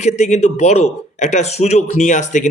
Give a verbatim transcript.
ক্ষেত্রে কিন্তু বড় একটা সুযোগ নিয়ে আসতে